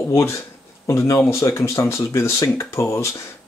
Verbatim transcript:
would under normal circumstances be the sink pose,